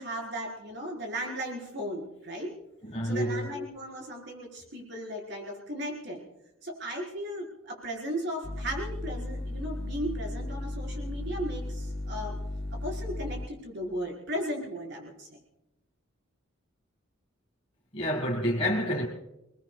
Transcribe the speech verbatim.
have that, you know, the landline phone, right? So the Mm-hmm. landline phone was something which people like kind of connected. So I feel a presence of having present, you know, being present on a social media makes uh, a person connected to the world, present world, I would say. Yeah, but they can be connected.